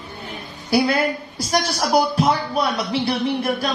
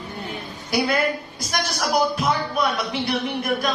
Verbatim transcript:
Amen? It's not just about part one, mag-mingle-mingle ka,